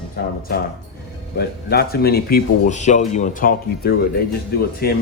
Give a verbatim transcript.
from time to time. But not too many people will show you and talk you through it. They just do a ten